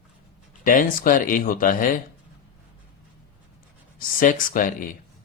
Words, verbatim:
Ten square ए होता है sec square ए।